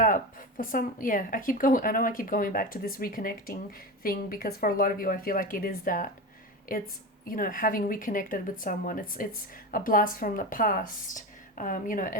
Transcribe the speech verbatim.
Uh, for some, yeah, I keep going, I know I keep going back to this reconnecting thing because for a lot of you, I feel like it is that. It's, you know, having reconnected with someone. It's, it's a blast from the past. Um, you know,